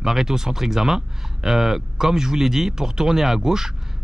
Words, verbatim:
m'arrêter au centre examen. Euh, comme je vous l'ai dit, pour tourner à gauche,